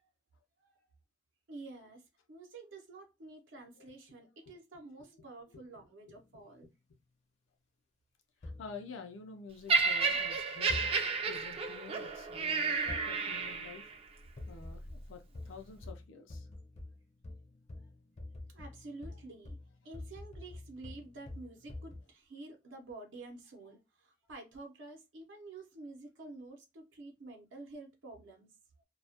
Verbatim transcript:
Yes, music does not need translation. It is the most powerful language of all. Uh, yeah, you know, music uh, as health isn't new. It's uh, part of human life uh, for thousands of years. Absolutely. Ancient Greeks believed that music could heal the body and soul. Pythagoras even used musical notes to treat mental health problems.